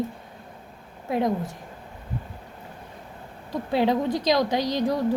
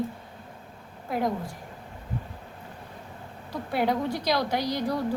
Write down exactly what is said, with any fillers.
Pedagogy. तो pedagogy क्या होता है, ये जो